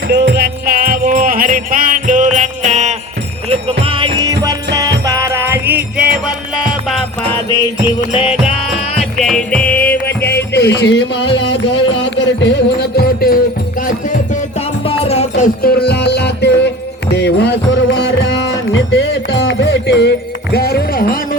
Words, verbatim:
पांडुरंगा वो हरि पांडुरंगा रुक्माई वल्लभाराई जय वल्लभा पादे जीवलगा जय देव जय देव माला गळा कर ठेवून कोटे काचे पेटांबर कस्तुरला लाते देवा सुरवारा निदेता भेटे गरुड हानु